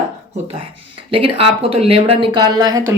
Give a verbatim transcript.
होता है। लेकिन आपको तो लैम्बडा निकालना है, तो